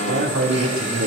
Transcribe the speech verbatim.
Kind of hard to get to do.